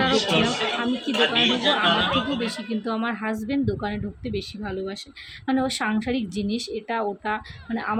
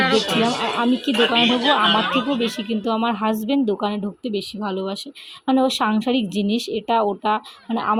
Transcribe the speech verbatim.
আমি কি দোকানে ঢুকবো, আমার থেকেও বেশি কিন্তু আমার হাজব্যান্ড দোকানে ঢুকতে বেশি ভালোবাসে। মানে ও সাংসারিক জিনিস এটা ওটা মানে